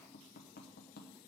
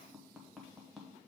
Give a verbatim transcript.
(no speech)